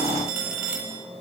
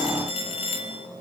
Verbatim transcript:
(no speech)